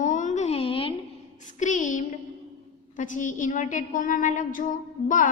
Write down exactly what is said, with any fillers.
long hand સ્ક્રીમ્ડ, પછી inverted કોમામાં લખજો but